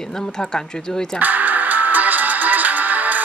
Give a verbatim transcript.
那么它感觉就会这样。